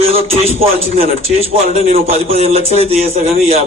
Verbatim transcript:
ఏదో చేసిపోవాల్సిందే అన్నట్టు. చేసిపోవాలంటే నేను పది పదిహేను లక్షలు అయితే చేస్తా కానీ